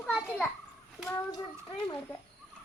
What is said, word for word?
ಪಾತಿಲ್ಲ ನಾವು ಟ್ರೈ ಮಾಡಿದೆ